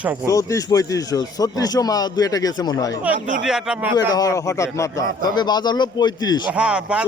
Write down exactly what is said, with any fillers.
চৌত্রিশ পঁয়ত্রিশশো ছত্রিশশো মা দু একটা গেছে মনে হয়, হঠাৎ মাত্রা, তবে বাজার হলো পঁয়ত্রিশ।